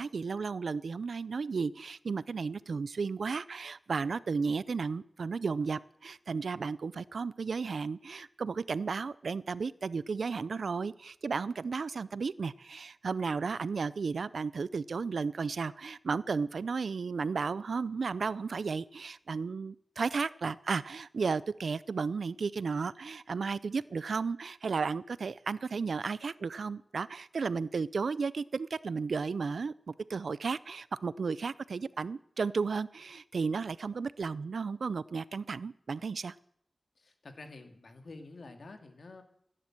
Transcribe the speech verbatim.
vậy, lâu lâu một lần thì hổng nói nói gì, nhưng mà cái này nó thường xuyên quá và nó từ nhẹ tới nặng và nó dồn dập, thành ra bạn cũng phải có một cái giới hạn, có một cái cảnh báo để người ta biết ta vượt cái giới hạn đó rồi, chứ bạn hổng cảnh báo sao người ta biết nè. Hôm nào đó ảnh nhờ cái gì đó, bạn thử từ chối một lần coi sao, mà hổng cần phải nói mạnh bạo: "Hông, hổng làm đâu", hổng phải vậy. Bạn thoái thác là "À, giờ tui kẹt, tui bận này kia kia nọ, à, mai tui giúp được hông? Hay là bạn có thể anh có thể nhờ ai khác được không?" Đó, tức là mình từ chối với cái tính cách là mình gợi mở một cái cơ hội khác, hoặc một người khác có thể giúp ảnh trơn tru hơn, thì nó lại không có mích lòng, nó hông có ngột ngạt, căng thẳng. Bạn thấy sao? Thật ra thì bạn khuyên những lời đó thì nó